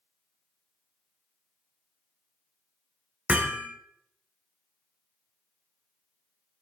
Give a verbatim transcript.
(no speech)